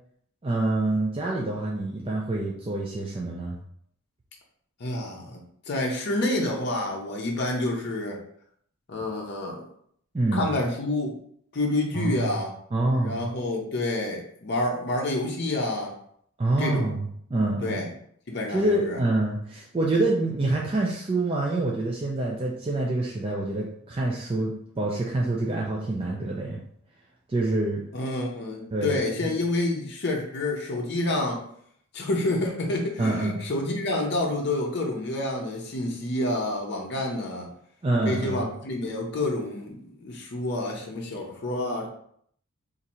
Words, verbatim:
嗯，家里的话，你一般会做一些什么呢？哎呀，在室内的话，我一般就是，呃，看嗯，看书、追追剧哦啊，哦然后对玩儿玩儿个游戏啊，这种，哦，嗯嗯。对，基本其上就是，实嗯，我觉得你你还看书吗？因为我觉得现在在现在这个时代，我觉得看书，保持看书这个爱好挺难得的耶。就是，嗯，对，对，现因为确实手机上就是嗯嗯手机上到处都有各种各样的信息啊，网站呢、这些网嗯嗯站里面有各种书啊，什么小说啊。